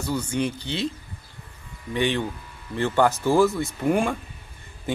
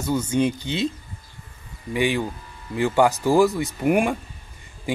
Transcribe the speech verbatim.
azulzinho aqui, meio, meio pastoso, espuma.